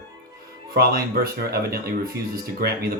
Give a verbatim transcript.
Fräulein Berstner evidently refuses to grant me the